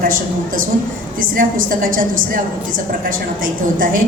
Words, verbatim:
प्रकाशन होत असून तिसऱ्या पुस्तकाच्या दुसऱ्या आवृत्तीचं प्रकाशन आता इथं होत आहे।